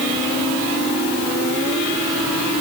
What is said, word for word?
(no speech)